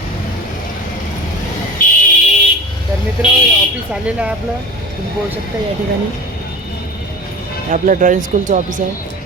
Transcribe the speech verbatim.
तर मित्र ऑफिस आलेलं आहे आपलं, तुम्ही बघू शकता या ठिकाणी आपलं ड्रायव्हिंग स्कूलचं ऑफिस आहे.